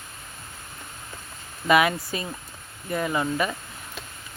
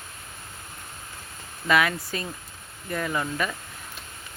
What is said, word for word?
Dancing ഗേളുണ്ട്.